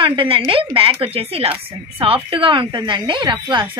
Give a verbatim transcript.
ఉంటుందండి. బ్యాక్ వచ్చేసి ఇలా వస్తుంది, సాఫ్ట్ గా ఉంటుందండి, రఫ్ గా.